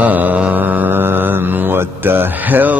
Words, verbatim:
Uh, what the hell?